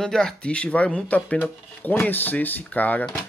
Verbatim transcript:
grande artista e vale muito a pena conhecer esse cara.